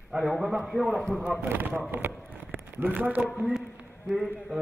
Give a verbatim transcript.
Allez, on va marcher, on leur posera après, c'est pas un problème. Le cinquante-huit, c'est... Euh